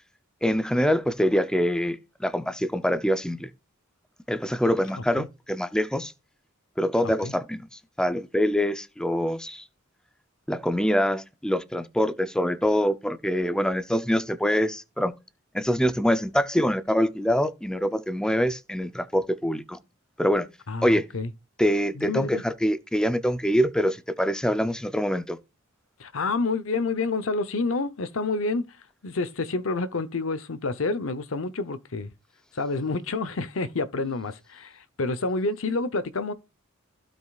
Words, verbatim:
En general, pues te diría que la com- así comparativa simple. El pasaje a Europa es más Ok, caro, porque es más lejos, pero todo te va a ok, costar menos. O sea, los hoteles, los, las comidas, los transportes, sobre todo, porque, bueno, en Estados Unidos te puedes, perdón, en Estados Unidos te mueves en taxi o en el carro alquilado y en Europa te mueves en el transporte público. Pero bueno, ah, oye, ok. te, te tengo que Dime. dejar que, que ya me tengo que ir, pero si te parece, hablamos en otro momento. Ah, muy bien, muy bien, Gonzalo. Sí, no, está muy bien. Este, siempre hablar contigo es un placer. Me gusta mucho porque sabes mucho y aprendo más. Pero está muy bien. Sí, luego platicamos.